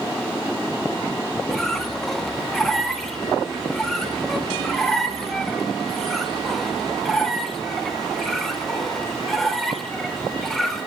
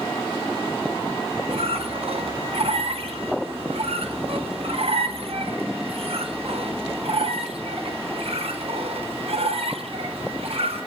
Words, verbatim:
(no speech)